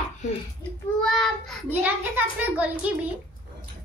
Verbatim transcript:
Hmm. Ibu, beli raket sampai gol kibi.